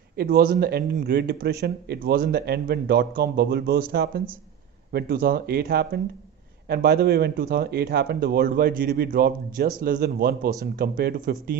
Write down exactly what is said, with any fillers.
It wasn't the end in Great Depression. It wasn't the end when dot-com bubble burst happens, when two thousand eight happened. And by the way, when two thousand eight happened, the worldwide G D P dropped just less than one percent compared to fifteen